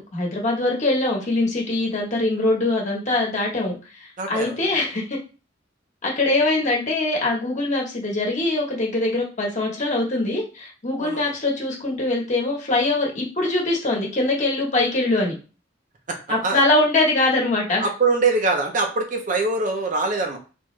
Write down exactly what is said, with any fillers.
హైదరాబాద్ వరకే ఎళ్ళాం. Film city ఇదంతా రింగ్ రోడ్డు అదంతా దాటాము. దాటారు. అయితే అక్కడేమైందంటే ఆ గూగుల్ మ్యాప్స్ ఇది జరిగి ఒక దగ్గర దగ్గర ఒక పది సంవత్సరాలవుతుంది. గూగుల్ ఆహా! మ్యాప్స్‌లో చూసుకుంటూ వెళ్తేమో ఫ్లైఓవర్ ఇప్పుడు చూపిస్తోంది కిందకెళ్ళు, పైకెళ్ళు అని. అప్పుడలా ఉండేది గాదనమాట. అప్పుడు ఉండేది గాదు. అంటే అప్పటికి ఫ్లైఓవర్ రాలేదను.